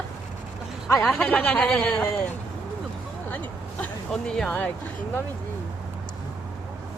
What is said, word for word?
아니, 아니, 하지 마. 아니, 아니, 아니, 아니, 아니. 아니. 언니, 아, 농담이지.